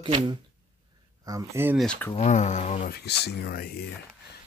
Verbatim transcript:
looking, I'm in this Quran. I don't know if you can see me right here.